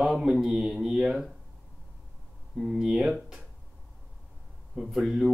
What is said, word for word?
Мнения нет в